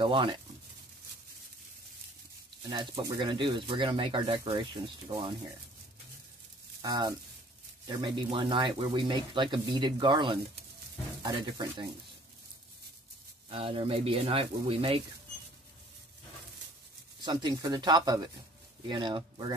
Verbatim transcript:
go on it. And that's what we're going to do, is we're going to make our decorations to go on here. Um, there may be one night where we make like a beaded garland out of different things. Uh, there may be a night where we make something for the top of it. You know, we're going to